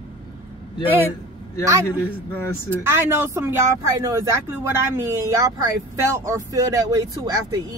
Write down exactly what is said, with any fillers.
Yeah, y'all hear this nonsense? I know some of y'all probably know exactly what I mean. Y'all probably felt or feel that way too after eating.